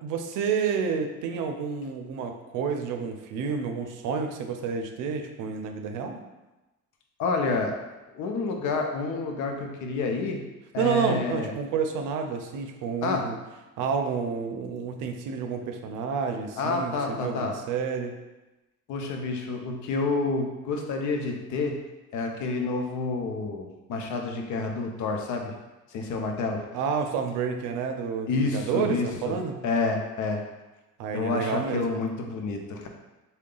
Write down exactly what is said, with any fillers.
Você tem algum, alguma coisa de algum filme, algum sonho que você gostaria de ter, tipo, na vida real? Olha, um lugar, um lugar que eu queria ir Não, não, não, não, tipo, um é. colecionável, assim, tipo, um, Ah, algo, um utensílio de algum personagem, ah, assim, que tá, você viu tá, alguma tá. série. Poxa, bicho, o que eu gostaria de ter é aquele novo machado de guerra do Thor, sabe? Sem ser o martelo. Ah, o Stormbreaker, né, do, dos Isso, Vingadores, tá isso. falando? É, é. Ah, ele Eu é acho legal aquilo mesmo. muito bonito, cara.